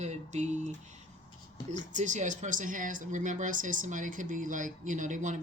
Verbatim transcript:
could be this guy's person has. Remember, I said somebody could be like, you know, they want to